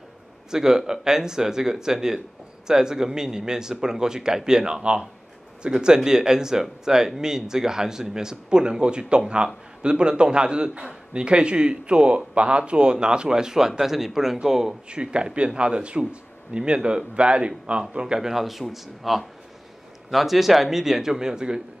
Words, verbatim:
这个 answer 这个阵列在这个 min 里面是不能够去改变了啊。这个阵列 answer 在 min 这个函数里面是不能够去动它，不是不能动它，就是你可以去做把它做拿出来算，但是你不能够去改变它的数里面的 value 啊，不能改变它的数值啊。然后接下来 median 就没有这个